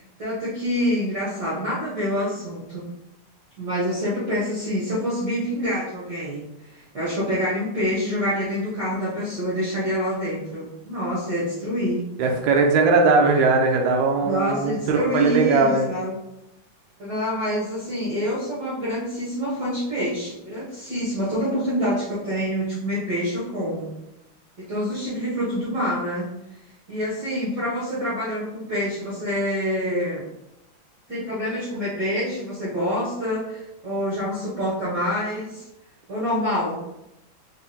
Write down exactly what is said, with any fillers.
Tanto que, engraçado, nada a ver o assunto, mas eu sempre penso assim, se eu fosse me vingar de alguém, eu acho que eu pegaria um peixe, jogaria dentro do carro da pessoa e deixaria lá dentro. Nossa, ia destruir. Já ficaria desagradável já, né? Já dava Nossa, ia um, um truco ali legal, destruir, né? sabe? Não, mas assim, eu sou uma grandíssima fã de peixe. Grandíssima. Toda oportunidade que eu tenho de comer peixe, eu como. E todos os tipos de fruto do mar, né? E assim, para você trabalhando com peixe, você tem problema de comer peixe? Você gosta? Ou já não suporta mais? Ou normal?